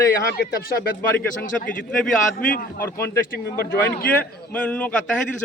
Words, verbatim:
यहाँ के तबसा बेतबारी के संसद के जितने भी आदमी और कॉन्टेस्टिंग मेंबर ज्वाइन किए, मैं उन लोगों का तहे दिल से